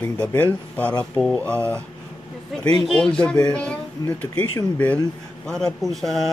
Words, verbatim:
Ring the bell para po uh, ring all the bell, bell, notification bell para po sa